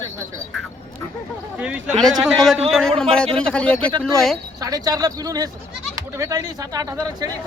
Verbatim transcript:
पिल्ल्याची पण quality number आहे. दोन्हीच्या खाली एक एक पिल्लू आहे. साडेचार ला पिलून हे कुठे भेटायली. सात आठ हजार शेळी